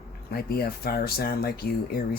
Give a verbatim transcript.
Might be a fire sign like you, Aries.